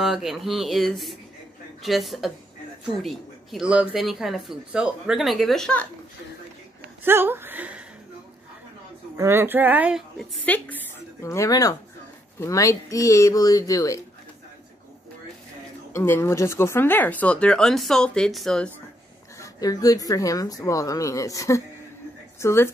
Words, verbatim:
and he is just a foodie. He loves any kind of food. So we're gonna give it a shot. So I'm gonna try. It's six. You never know. He might be able to do it. And then we'll just go from there. So they're unsalted, so it's, they're good for him. Well, I mean, it's so let's